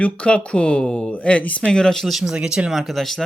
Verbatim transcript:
Lukaku. Evet, isme göre açılışımıza geçelim arkadaşlar.